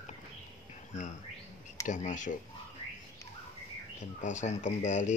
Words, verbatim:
Nah, sudah masuk, dan pasang kembali